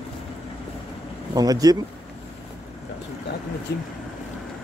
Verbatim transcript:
Còn là chim. Cá, cá cũng là chim.